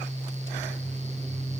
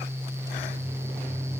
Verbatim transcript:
(no speech)